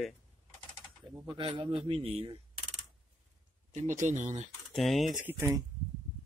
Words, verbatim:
É bom pra carregar meus meninos. Tem motor não, né? Tem, diz que tem.